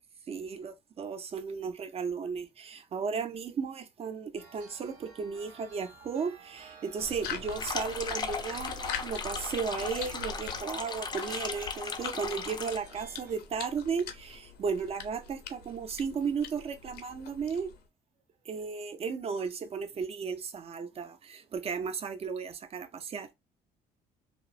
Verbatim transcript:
Sí, los dos son unos regalones. Ahora mismo están, están solos porque mi hija viajó, entonces yo salgo en la mañana, lo paseo a él, le dejo agua, comida, le dejo de todo. Cuando llego a la casa de tarde, bueno, la gata está como cinco minutos reclamándome. Eh, él no, él se pone feliz, él salta, porque además sabe que lo voy a sacar a pasear.